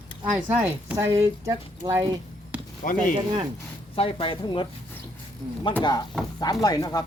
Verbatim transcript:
ไอ้ใส่ใส่จักไรตอนนี้ใส่จักงานใส่ไปทั้งหมดมันก็สามไร่นะครับ